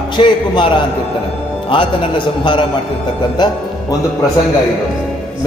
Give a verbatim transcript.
ಅಕ್ಷಯ ಕುಮಾರ ಅಂತಿರ್ತಾನೆ, ಆತನನ್ನು ಸಂಹಾರ ಮಾಡ್ತಿರ್ತಕ್ಕಂಥ ಒಂದು ಪ್ರಸಂಗ ಇದು.